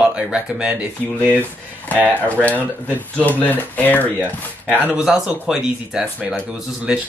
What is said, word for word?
I recommend if you live uh, around the Dublin area. Uh, and it was also quite easy to estimate, like it was just literally